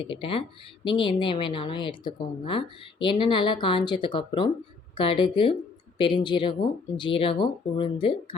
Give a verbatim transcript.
எடுத்துக்கிட்டேன். நீங்கள் எந்த எண்ணெய் வேணாலும் எடுத்துக்கோங்க. எண்ணெய் நல்லா காஞ்சதுக்கப்புறம் கடுகு, பெருஞ்சீரகம், ஜீரகம், உளுந்து,